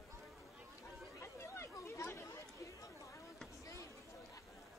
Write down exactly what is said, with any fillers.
I feel like